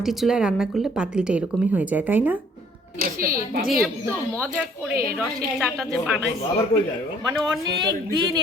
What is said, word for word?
মাটির চুলায় রান্না করলে পাতিলটা এরকমই হয়ে যায়, তাই না? মজা করে রসের চাটা যে বানাইছি, মানে অনেক দিন